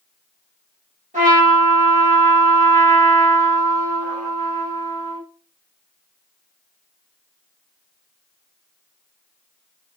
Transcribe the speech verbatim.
(no speech)